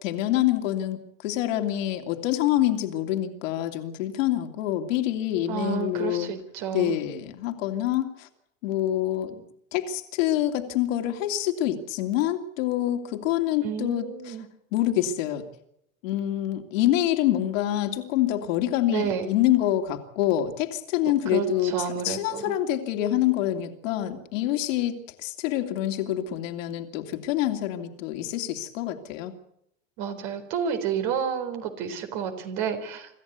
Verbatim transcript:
대면하는 거는 그 사람이 어떤 상황인지 모르니까 좀 불편하고 미리 아 그럴 수 이메일로 있죠. 네 하거나 뭐 텍스트 같은 거를 할 수도 있지만 또 그거는 또 음. 모르겠어요. 음 이메일은 뭔가 쪼끔 더 거리감이 네. 있는 것 같고 텍스트는 그래도 그렇죠 차 친한 아무래도. 사람들끼리 하는 거니까 이웃이 텍스트를 그런 식으로 보내면은 또 불편해하는 사람이 또 있을 수 있을 것 같아요. 맞아요. 또 이제 이런 것도 있을 것 같은데